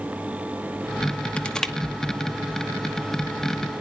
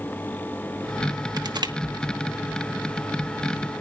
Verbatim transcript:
(no speech)